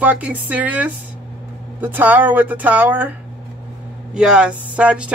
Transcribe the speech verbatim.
fucking serious? The tower with the tower? Yes, Sagittarius.